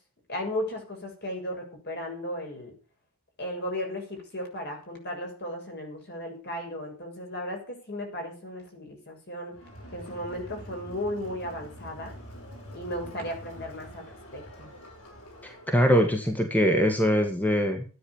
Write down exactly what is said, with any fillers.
hay muchas cosas que ha ido recuperando el, el gobierno egipcio para juntarlas todas en el Museo del Cairo. Entonces, la verdad es que sí me parece una civilización que en su momento fue muy, muy avanzada y me gustaría aprender más al respecto. Claro, yo siento que eso es de